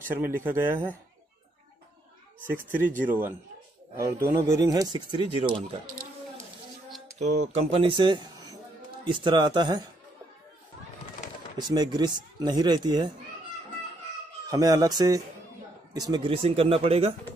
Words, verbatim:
अक्षर में लिखा गया है सिक्स थ्री जीरो वन और दोनों बेरिंग है सिक्स थ्री जीरो वन का। तो कंपनी से इस तरह आता है, इसमें ग्रीस नहीं रहती है, हमें अलग से इसमें ग्रीसिंग करना पड़ेगा।